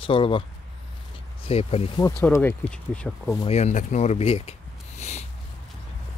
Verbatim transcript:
szólva. Szépen itt mocorog egy kicsit, és akkor majd jönnek Norbiék.